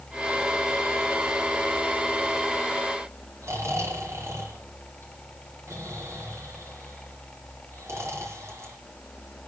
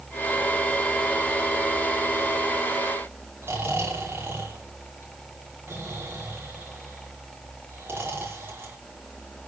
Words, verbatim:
(no speech)